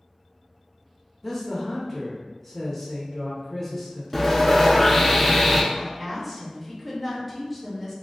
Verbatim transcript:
That's the hunter, says Saint John Chrysostom. I asked him if he could not teach them this